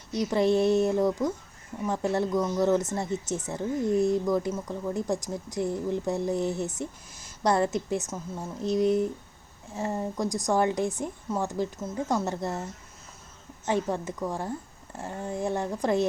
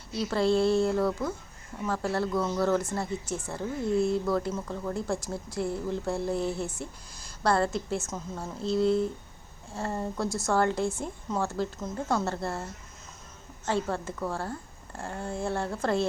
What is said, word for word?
ఈ ఫ్రై అయ్యేలోపు మా పిల్లలు గోంగూర ఒలిసి నాకు ఇచ్చేసారు. ఈ బోటి ముక్కలు కూడా ఈ పచ్చిమిర్చి ఉల్లిపాయల్లో వేసేసి బాగా తిప్పేసుకుంటున్నాను. ఇవి కొంచెం సాల్ట్ వేసి మూత పెట్టుకుంటే తొందరగా అయిపోద్ది కూర. ఇలాగ ఫ్రై